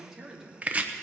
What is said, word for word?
Terrence